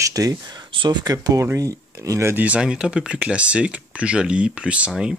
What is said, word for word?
acheté, sauf que pour lui, le design est un peu plus classique, plus joli, plus simple.